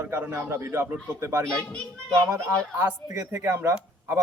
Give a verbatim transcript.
কারণে আমরা video upload করতে পারি নাই। তো আমার আজ থেকে থেকে আমরা